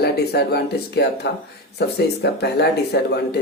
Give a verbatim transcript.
पहला डिसएडवांटेज क्या था? सबसे इसका पहला डिसएडवांटेज